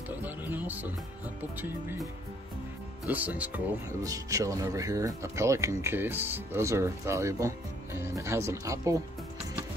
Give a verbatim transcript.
Donut and Elsa, Apple T V. This thing's cool. It was just chilling over here. A Pelican case. Those are valuable. And it has an apple